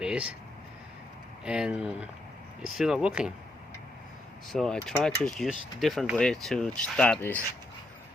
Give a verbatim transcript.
this, and it's still not working. So I try to use different way to start this.